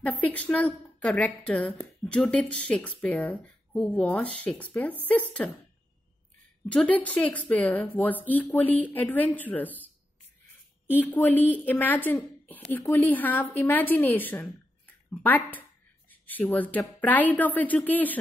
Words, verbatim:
The fictional character Judith Shakespeare, who was Shakespeare's sister. Judith Shakespeare was equally adventurous, equally imagine, equally have imagination, but she was deprived of education.